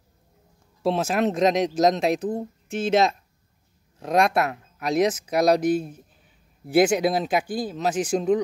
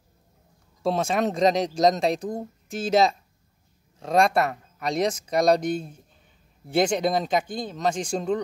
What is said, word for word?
pemasangan granit lantai itu tidak rata, alias kalau digesek dengan kaki masih sundul